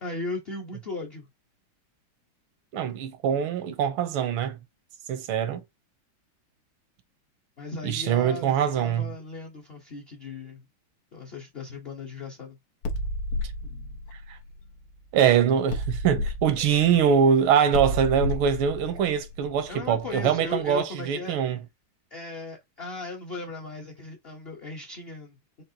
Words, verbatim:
Aí eu tenho muito ódio. Não, e com, e com razão, né? Sincero. Mas aí Extremamente ela com razão. ficava lendo fanfic de dessas, dessas bandas desgraçadas. É, no... o Dinho. Ai, nossa, né? Eu não conheço, eu não conheço porque eu não gosto de Eu não K-pop. Eu conheço. realmente Eu, não eu, gosto como de é que jeito é? nenhum. É, ah, eu não vou lembrar mais. É que a, a gente tinha